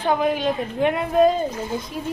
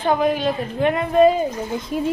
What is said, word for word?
সবাই এগুলোকে ধুয়ে নেবে, এটা দেখিয়ে দিই।